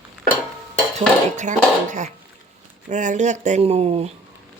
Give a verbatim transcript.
ทวนอีกครั้งหนึ่งค่ะเวลาเลือกแตงโม